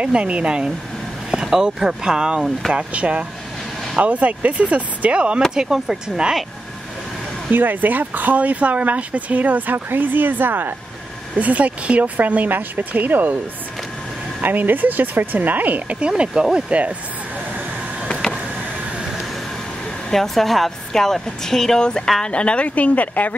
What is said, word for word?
five ninety-nine. Oh, per pound. Gotcha. I was like, this is a steal. I'm gonna take one for tonight. You guys, they have cauliflower mashed potatoes. How crazy is that? This is like keto friendly mashed potatoes. I mean, this is just for tonight. I think I'm gonna go with this. They also have scalloped potatoes, and another thing that every